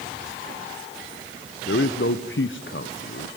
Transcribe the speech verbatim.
There is no peace council